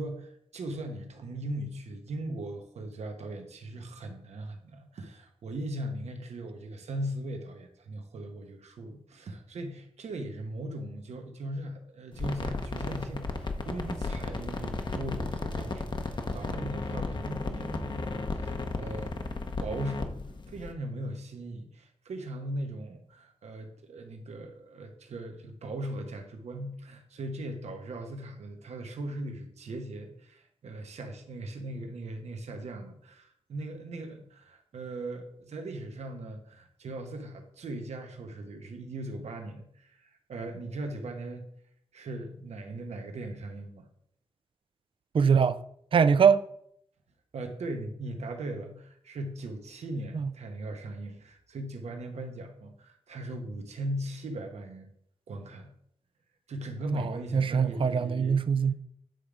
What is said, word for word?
就算你是从英语去英国获得最佳导演，其实很难很难。我印象里应该只有这个三四位导演曾经获得过这个殊荣，所以这个也是某种就就是呃就是局限性，因材多为导致呃保守，非常的没有新意，非常的那种呃呃那个呃这个这个保守的价值观，所以这也导致奥斯卡的它的收视率是节节呃下那个是那个那个那个下降的，那个那个。呃，在历史上呢，这个奥斯卡最佳收视率是一九九八年。呃，你知道九八年是哪一年哪个电影上映吗？不知道，《泰坦尼克》。呃，对，你你答对了，是九七年《泰坦尼克》上映，所以九八年颁奖嘛，它是五千七百万人观看，就整个美国，你想，那是很夸张的一个数字。